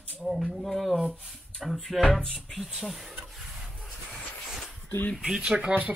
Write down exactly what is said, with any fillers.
Og hundrede og halvfjerds pizza. Det en pizza koster